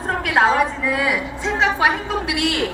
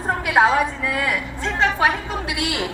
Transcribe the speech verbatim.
스럽게 나와지는 생각과 행동들이